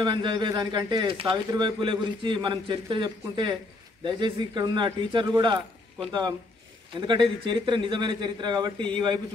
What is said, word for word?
చదివే దానికంటే సావిత్రిబాయి పూలే గురించి మనం చరిత్ర చెప్పుకుంటే దయచేసి ఇక్కడ ఉన్న టీచర్లు కూడా కొంత, ఎందుకంటే ఇది చరిత్ర నిజమైన చరిత్ర కాబట్టి ఈ వైపు